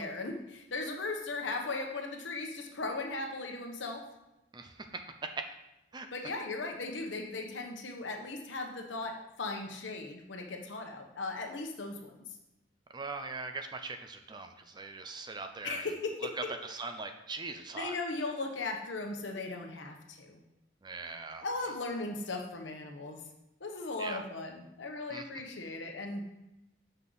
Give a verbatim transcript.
And there's a rooster halfway up one of the trees just crowing happily to himself. But yeah, you're right. They do. They they tend to at least have the thought, find shade when it gets hot out. Uh, at least those ones. Well, yeah, I guess my chickens are dumb because they just sit out there and look up at the sun like, geez, it's hot. They know you'll look after them so they don't have to. Yeah. I love learning stuff from animals. This is a lot yeah. of fun. I really appreciate it. And